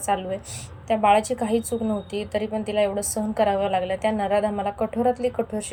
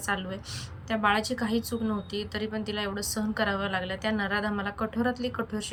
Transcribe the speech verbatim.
चालू आहे. त्या बाळाची काही चूक नव्हती तरी पण तिला एवढं सहन करावं लागलं. त्या नराधमाला कठोरातली कठोर